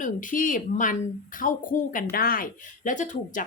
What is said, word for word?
หนึ่งที่มันเข้าคู่กันได้และจะถูกจับ